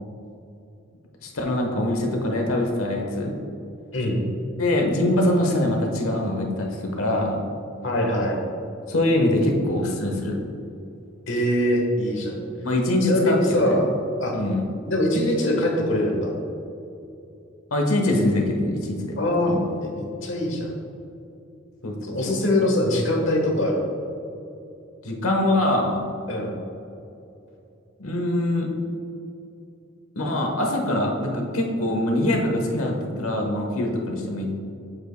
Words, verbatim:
下のなんかお店とかで食べてたやつ。で、陣馬さんの下でまた違うのが出てたりするから、はいはい。そういう意味で結構おすすめする。まあ一日使ちなみにさ、うけどね。うあ、ん。でも一日で帰ってこれるんだ。あ、一日で全然いける。一日で。うん。ああ、え、めっちゃいいじゃん。そうそうおすそう。すめのさ、時間帯とかある？時間は、うん。うーん、まあ朝から、なんか結構、まあ、賑やかが好きなんだったら、まあお昼とかにしてもいい